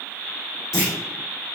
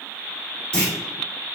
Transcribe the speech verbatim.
(no speech)